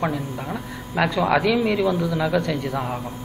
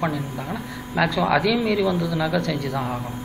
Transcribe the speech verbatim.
பண்ணியிருந்தாங்கன்னா மேக்ஸிமம் அதே மாரி வந்ததுனாக்கா செஞ்சு தான் ஆகணும்.